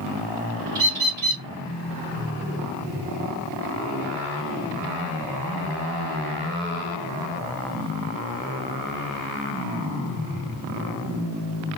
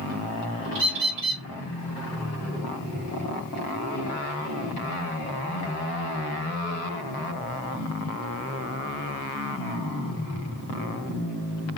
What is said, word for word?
(no speech)